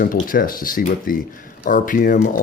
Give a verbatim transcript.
simple test to see what the R P M